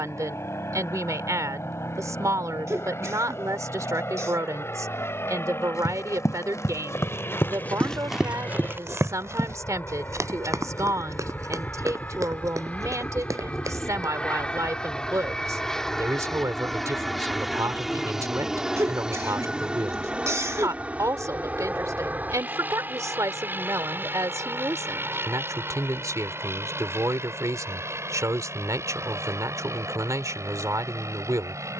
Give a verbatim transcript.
abundant, and we may add, the smaller but not less destructive rodents, and a variety of feathered game, the barnyard cat is sometimes tempted to abscond and take to a romantic, semi-wild life in the woods. There is, however, a difference on the part of the intellect and on the part of the will. Tot also looked interested, and forgot his slice of melon as he listened. The natural tendency of things devoid of reason shows the nature of the natural inclination residing in the will